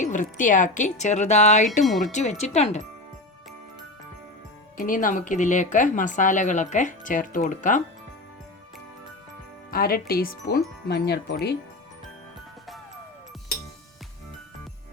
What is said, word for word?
വൃത്തിയാക്കി ചെറുതായിട്ട് മുറിച്ച് വെച്ചിട്ടുണ്ട്. ഇനി നമുക്കിതിലേക്ക് മസാലകളൊക്കെ ചേർത്ത് കൊടുക്കാം. അര ടീസ്പൂൺ മഞ്ഞൾപ്പൊടി,